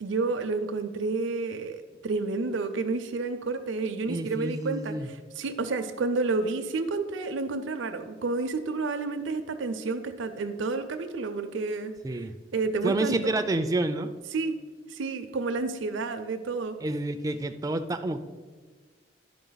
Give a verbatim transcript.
Yo lo encontré tremendo, que no hicieran corte, y yo ni Sí, siquiera me sí, di sí, cuenta. sí. Sí, o sea, es cuando lo vi, sí encontré, lo encontré raro. Como dices tú, probablemente es esta tensión que está en todo el capítulo, porque Sí. eh, te Solamente muestran siente la todo. tensión, ¿no? Sí, sí, como la ansiedad de todo. Es decir, que, que todo está como